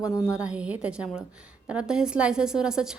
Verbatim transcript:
बनवणार आहे हे त्याच्यामुळं. तर आता हे स्लायसेसवर असं